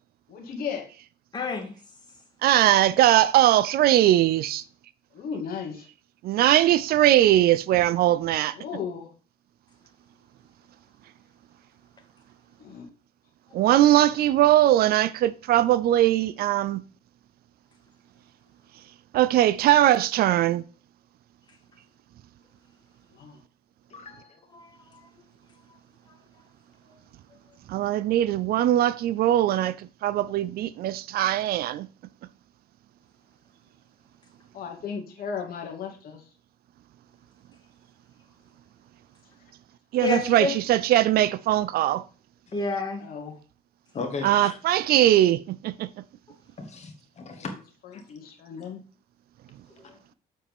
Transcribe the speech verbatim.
What'd you get? Nice. I got all threes. Ooh, nice. ninety-three is where I'm holding at. Ooh. One lucky roll, and I could probably... Um... Okay, Tara's turn. All I need is one lucky roll, and I could probably beat Miss Tyann. Oh, I think Tara might have left us. Yeah, that's right. She said she had to make a phone call. Yeah. Oh. Okay. Uh, Frankie. It's Frankie's turn then.